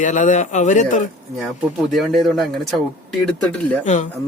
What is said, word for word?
അല്ലാതെ അവരെ ഞാൻ ഇപ്പൊ പുതിയ വണ്ടി ആയതുകൊണ്ട് അങ്ങനെ ചവിട്ടി എടുത്തിട്ടില്ല.